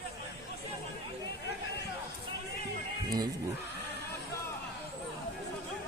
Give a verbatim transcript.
Let's go.